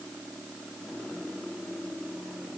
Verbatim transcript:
(no speech)